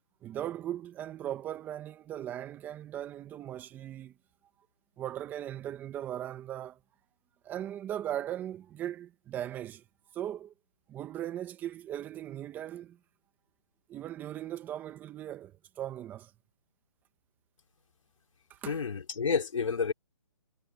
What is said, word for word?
Without good and proper planning, the land can turn into mushy, water can enter into veranda, and the garden get damaged. So, good drainage keeps everything neat, and even during the storm, it will be uh, strong enough. Hmm. Yes, even the